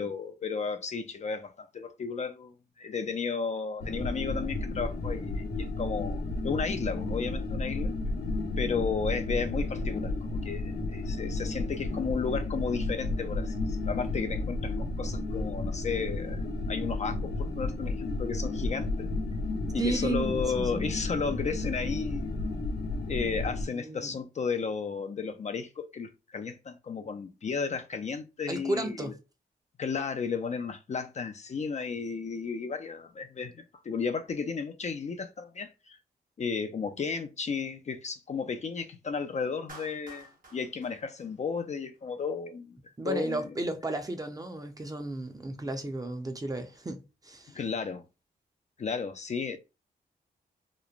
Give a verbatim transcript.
Pero, pero sí, Chiloé es bastante particular. He tenido, tenía un amigo también que trabajó ahí y es como, es una isla, obviamente una isla, pero es, es muy particular, como que se, se siente que es como un lugar como diferente, por así decirlo. Aparte que te encuentras con cosas como, no sé, hay unos ascos, por ponerte un ejemplo, que son gigantes y sí, que solo, sí, sí. Y solo crecen ahí. Eh, hacen este asunto de, lo, de los mariscos que los calientan como con piedras calientes. El curanto. Claro, y le ponen unas plantas encima y, y, y varias, es, es particular. Y aparte que tiene muchas islitas también, eh, como Kemchi, que son como pequeñas que están alrededor de... y hay que manejarse en bote y es como todo... Es bueno, todo... Y, los, y los palafitos, ¿no? Es que son un clásico de Chiloé. Claro, claro, sí.